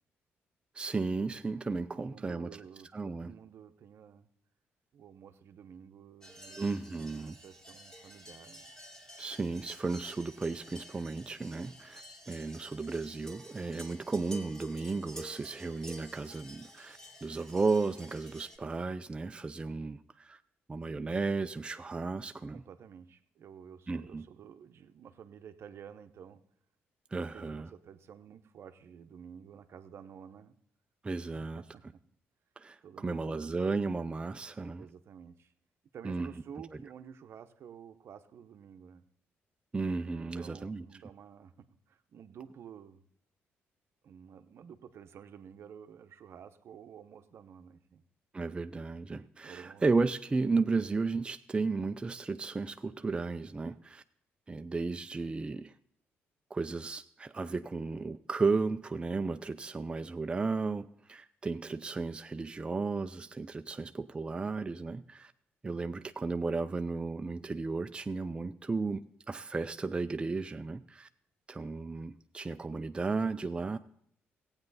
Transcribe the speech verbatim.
Sim, sim, também conta, é uma Todo tradição, todo é. mundo tem a o almoço de domingo meio que uma Uhum. tradição familiar. Sim, se for no sul do país principalmente, né, eh, no sul do Brasil, é é muito comum no domingo você se reunir na casa dos avós, na casa dos pais, né, fazer um uma maionese, um churrasco, né. Completamente. Eu eu sou eu Uhum. sou do de uma família italiana, então eu tenho Aham. essa tradição muito forte de domingo na casa da nona, Exato, é. todo Comer uma mundo lasanha, uma massa, né. exatamente. E também sou do Uhum, sul, muito que legal. onde o churrasco é o clássico do domingo, né. Uhum, Então dá exatamente. uma um duplo uma uma dupla tradição de domingo era o era o churrasco ou o almoço da nona, enfim. É verdade, é. É, eu Eram acho que no Brasil a gente tem muitas tradições culturais, né, eh, desde coisas a ver com o campo, né, uma tradição mais rural, tem tradições religiosas, tem tradições populares, né. Eu lembro que quando eu morava no no interior tinha muito a festa da igreja, né, então tinha comunidade lá,